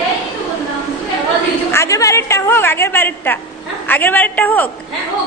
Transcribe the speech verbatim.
আগের বারেরটা হোক আগের বারেরটা আগের বারেরটা হোক